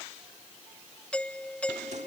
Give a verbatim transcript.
(no speech)